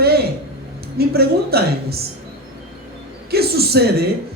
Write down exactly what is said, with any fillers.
fe. Mi pregunta es, ¿qué sucede